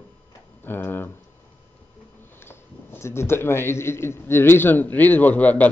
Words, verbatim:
Uh, the, the, the, the reason really was about